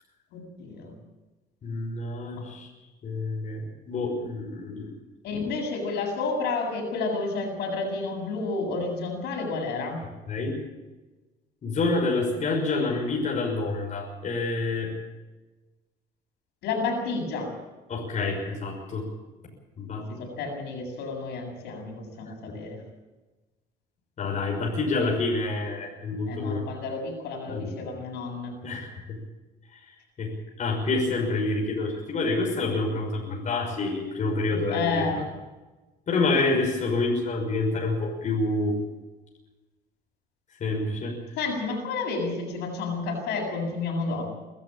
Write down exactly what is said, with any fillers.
Oddio. Nascere. Boh. mm, E invece quella sopra, che è quella dove c'è il quadratino blu orizzontale, qual era? ok. Zona della spiaggia lambita dall'onda. Eh, La battigia. ok, esatto. Questi sono termini che solo noi anziani possiamo sapere. No, dai, Battigia alla fine è Eh molto no, più... quando ero piccola me lo diceva mia nonna, quindi. Eh, Ah, qui è sempre lì richiedono certi quadri. Questo l'abbiamo provato a guardare, sì, il primo periodo era Eh, bello. Però magari adesso cominciano a diventare un po' più semplice. Senti, ma come la vedi se ci facciamo un caffè e continuiamo dopo?